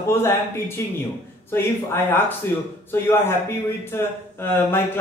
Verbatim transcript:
Suppose I am teaching you. So if I ask you, so you are happy with uh, uh, my class?